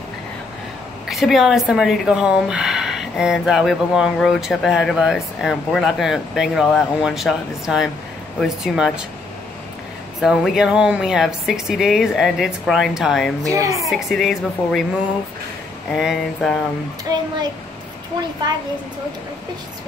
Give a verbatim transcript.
To be honest, I'm ready to go home, and uh, we have a long road trip ahead of us, and we're not going to bang it all out in one shot this time. It was too much. So when we get home, we have sixty days, and it's grind time. We yeah. have sixty days before we move, and um, and like twenty-five days until I get my fish.